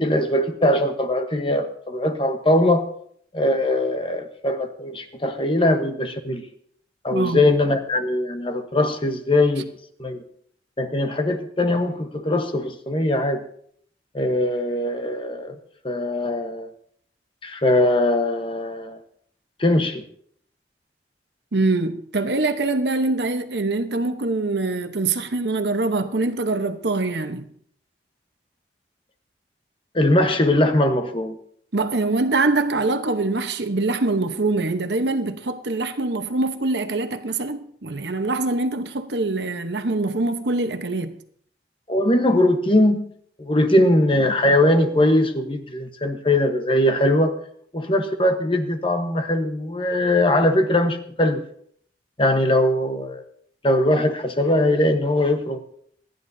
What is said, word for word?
الأزبكية عشان طبيعتها طبيعتها مطاولة، آه، فما مش متخيلها بالبشاميل، أو إزاي إن أنا يعني يعني هتترص إزاي في الصينية. لكن الحاجات التانية ممكن تترص في الصينية عادي. آه، ف ف تمشي. امم طب ايه الاكلات بقى اللي انت عايز ان انت ممكن آه، تنصحني ان انا اجربها تكون انت جربتها يعني؟ المحشي باللحمة المفرومة. بقى- وانت عندك علاقة بالمحشي باللحمة المفرومة؟ يعني انت دايما بتحط اللحمة المفرومة في كل اكلاتك مثلا، ولا يعني انا ملاحظة ان انت بتحط ال- اللحمة المفرومة في كل الاكلات؟ ومنه بروتين، بروتين حيواني كويس، وبيدي الإنسان فايدة غذائية حلوة، وفي نفس الوقت بيدي طعم حلو، وعلى فكرة مش مكلف. يعني لو لو الواحد حسبها هيلاقي إن هو يفرق